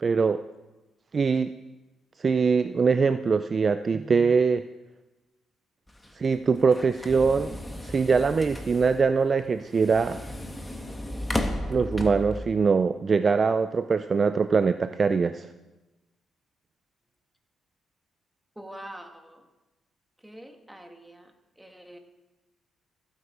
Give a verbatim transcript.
Pero, y si, un ejemplo, si a ti te, si tu profesión, si ya la medicina ya no la ejerciera los humanos, sino llegara a otra persona, a otro planeta, ¿qué harías? Wow, ¿qué haría? Eh,